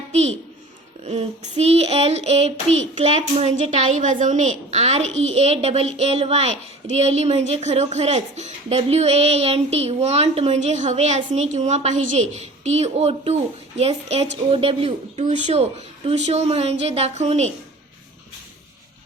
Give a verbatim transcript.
C L A P clap म्हणजे टाळी वाजवणे. R E A double L Y really म्हणजे खरोखरच. W A N T want म्हणजे हवे असणे किंवा पाहिजे. T O two S H O W two show to show म्हणजे दाखवणे.